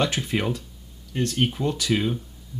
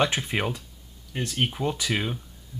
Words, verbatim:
electric field is equal to